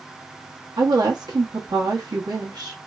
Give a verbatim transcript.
I will ask him, papa, if you wish."